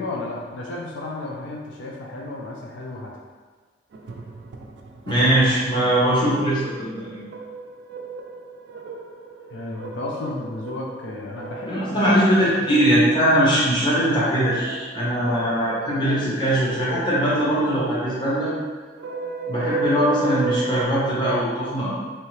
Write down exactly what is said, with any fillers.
والّا لأ؟ أنا شايف بصراحة لو هي أنت شايفها حلوة ومقاسها حلو هاتها. ماشي، ما بشوف لسه صدقني. يعني أنت أصلًا ذوقك أنا باحب انا اصلا ما عنديش بدل كتير يعني، فانا مش مش راجل بتاع بدل. انا ب- بحب اللبس الكاجوال شويه، حتى البدله برضو لو هلبس بدله بحب اللي هو مثلا مش كرافتة بقى وتخنق.